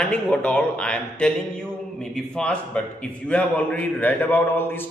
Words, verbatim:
Understanding what all I am telling you may be fast, but if you have already read about all these